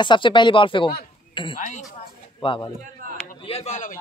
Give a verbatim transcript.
सबसे पहली बॉल फेंको। वाह वाह।